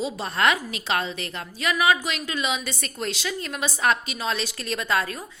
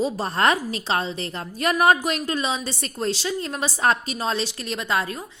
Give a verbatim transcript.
वो बाहर निकाल देगा। You are not going to learn this equation, ये मैं बस आपकी नॉलेज के लिए बता रही हूँ।